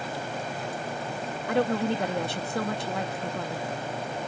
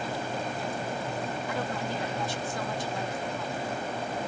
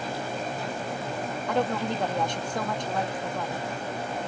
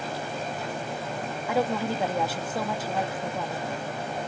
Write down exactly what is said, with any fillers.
I don't know anybody I should so much like as my brother.